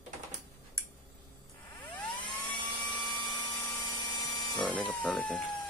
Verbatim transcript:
Rồi ini kebalik ya.